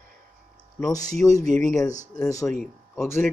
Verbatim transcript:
Now C O is behaving as uh, sorry auxiliary